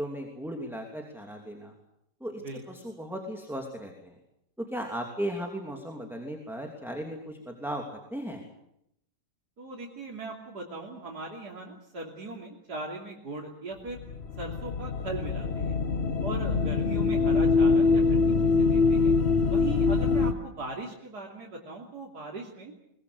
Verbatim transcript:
में गुड़ मिलाकर चारा देना, तो इससे बिल्कुल। पशु बहुत ही स्वस्थ रहते हैं। तो क्या आपके यहाँ भी मौसम बदलने पर चारे में कुछ बदलाव करते हैं? तो देखिए मैं आपको बताऊं, हमारे यहाँ ना सर्दियों में चारे में गुड़ या फिर सरसों का खल मिलाते हैं और गर्मियों में हरा चारा या ठंडी चीजें देते हैं। वहीं अगर मैं आपको बारिश के बारे में बताऊं, तो बारिश में